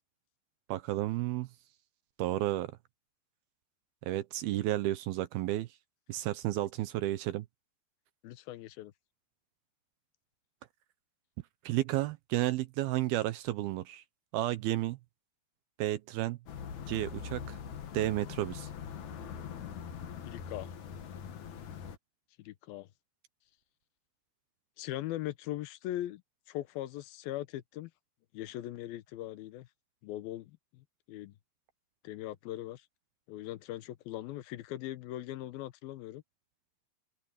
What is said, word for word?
Bakalım. Doğru. Evet, iyi ilerliyorsunuz Akın Bey. İsterseniz altıncı soruya geçelim. Lütfen geçelim. Filika genellikle hangi araçta bulunur? A. Gemi, B. Tren, C. Uçak, D. Metrobüs. Filika. Filika. Trenle metrobüste çok fazla seyahat ettim. Yaşadığım yer itibariyle. Bol bol e, demir hatları var. O yüzden tren çok kullandım ve Filika diye bir bölgenin olduğunu hatırlamıyorum.